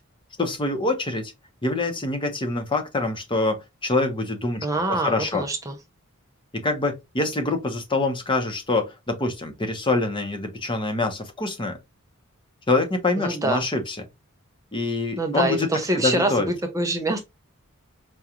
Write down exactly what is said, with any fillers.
Что, в свою очередь, является негативным фактором, что человек будет думать, что всё А, вот оно хорошо. что. И как бы, если группа за столом скажет, что, допустим, пересоленное недопечённое мясо вкусное, человек не поймёт, Ну что он да. ошибся, и Ну он да, и будет зато в так всегда следующий раз будет готовить. такое же мясо.